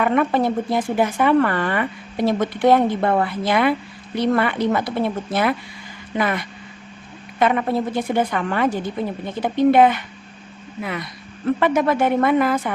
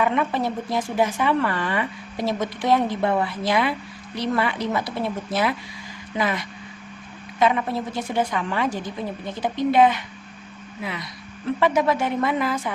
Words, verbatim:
Karena penyebutnya sudah sama, penyebut itu yang di bawahnya lima, lima itu penyebutnya. Nah, karena penyebutnya sudah sama, jadi penyebutnya kita pindah. Nah, empat dapat dari mana?